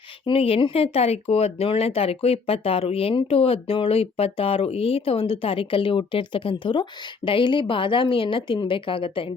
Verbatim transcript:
ಇನ್ನು ಎಂಟನೇ ತಾರೀಕು, ಹದಿನೇಳನೇ ತಾರೀಕು, ಇಪ್ಪತ್ತಾರು ಎಂಟು ಹದಿನೇಳು ಇಪ್ಪತ್ತಾರು ಈ ತ ಒಂದು ತಾರೀಕಲ್ಲಿ ಹುಟ್ಟಿರ್ತಕ್ಕಂಥವ್ರು ಡೈಲಿ ಬಾದಾಮಿಯನ್ನು ತಿನ್ನಬೇಕಾಗತ್ತೆ.